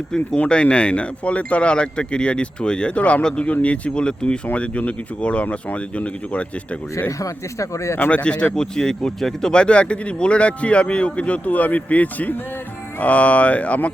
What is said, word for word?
কোনোটাই নেয় না, ফলে তারা আর একটা কেরিয়ারিস্ট হয়ে যায়। ধরো আমরা দুজন নিয়েছি বলে তুমি সমাজের জন্য কিছু করো, আমরা সমাজের জন্য কিছু করার চেষ্টা করি, চেষ্টা করে আমরা চেষ্টা করছি, এই করছি আর কি। তো বাইরে একটা জিনিস বলে রাখি, আমি ওকে যেহেতু আমি পেয়েছি, আমাকে